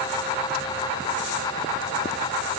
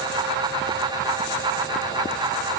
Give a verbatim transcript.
(no speech)